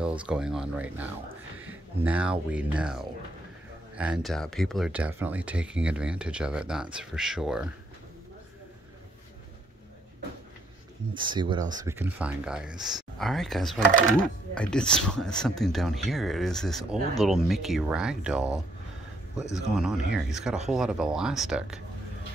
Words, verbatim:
is going on right now. Now we know. And uh, people are definitely taking advantage of it, that's for sure. Let's see what else we can find, guys. Alright guys, well, I, ooh, I did spot something down here. It is this old little Mickey rag doll. What is going on here? He's got a whole lot of elastic.